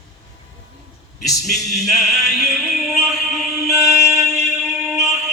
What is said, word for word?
بسم الله الرحمن